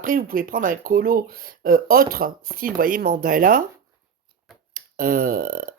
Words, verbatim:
Après, vous pouvez prendre un colo euh, autre, style, vous voyez, mandala. Euh,